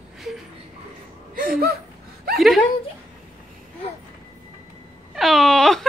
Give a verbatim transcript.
Gida? Oh.